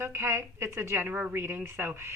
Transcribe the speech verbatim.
Okay, it's a general reading, so